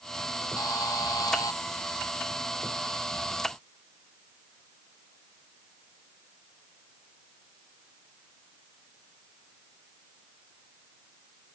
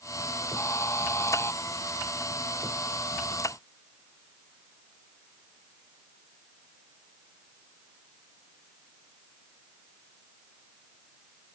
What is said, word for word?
(no speech)